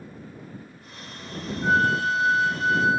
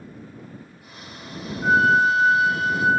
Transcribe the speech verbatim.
(no speech)